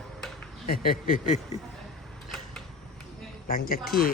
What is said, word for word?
หลังจากที่